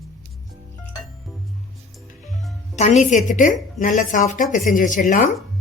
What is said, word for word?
தண்ணி சேர்த்துட்டு நல்லா சாஃப்டாக பிசைஞ்சு வச்சிடலாம்.